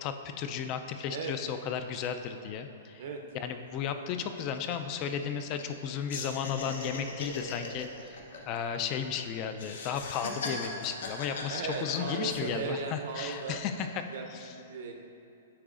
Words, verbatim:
tat pütürcüğünü aktifleştiriyorsa o Evet. kadar güzeldir diye. Evet. Yani bu yaptığı çok güzelmiş ama bu söylediğim mesela çok uzun bir zaman alan yemek değil de sanki eee, şeymiş gibi geldi. Daha pahalı bir yemekmiş gibi ama yapması çok Evet, uzun değilmiş gibi pahalı, geldi evet, bana. pahalı da gelmişti gibi değil.